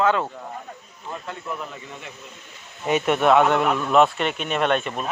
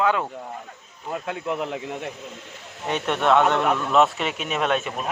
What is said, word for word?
পারো আমার খালি গজাল লাগে না দেখো এই তো আজ লস করে কিনে ফেলাইছে বল